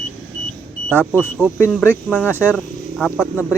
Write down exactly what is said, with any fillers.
Tapos open brake mga sir, apat na brake.